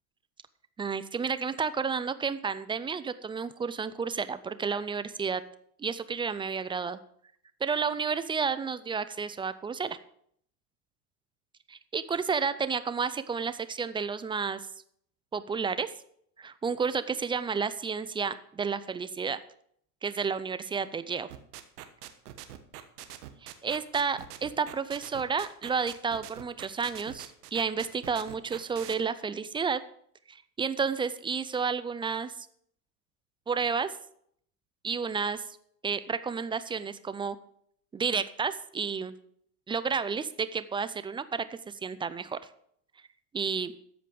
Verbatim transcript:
Ah, es que mira que me estaba acordando que en pandemia yo tomé un curso en Coursera porque la universidad, y eso que yo ya me había graduado, pero la universidad nos dio acceso a Coursera. Y Coursera tenía como así como en la sección de los más populares, un curso que se llama La ciencia de la felicidad, que es de la Universidad de Yale. Esta, esta profesora lo ha dictado por muchos años y ha investigado mucho sobre la felicidad y entonces hizo algunas pruebas y unas eh, recomendaciones como directas y logrables de qué puede hacer uno para que se sienta mejor. Y